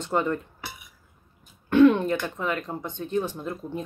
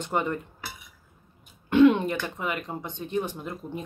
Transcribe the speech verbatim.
складывать. Я так фонариком подсветила, смотрю, клубника.